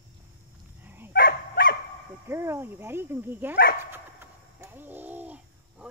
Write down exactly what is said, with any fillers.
All right. Good girl. You ready? You can get it? Ready?